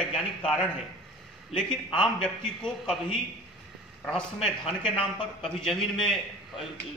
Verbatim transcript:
वैज्ञानिक कारण है, लेकिन आम व्यक्ति को कभी रहस्यमय धन के नाम पर, कभी जमीन में